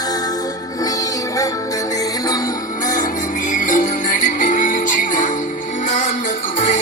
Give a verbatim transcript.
(no speech)